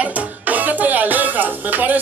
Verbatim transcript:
¿Por qué te alejas? Me parece